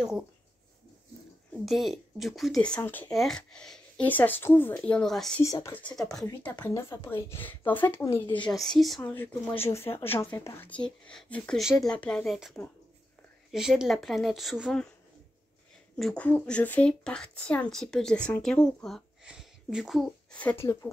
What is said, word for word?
zéro. Des, du coup, des cinq R. Et ça se trouve, il y en aura six, après sept, après huit, après neuf, après... Ben, en fait, on est déjà six, hein, vu que moi, j'en fais, j'en fais partie. Vu que j'aide la planète, moi. J'aide la planète souvent. Du coup, je fais partie un petit peu de cinq héros, quoi. Du coup, faites-le pour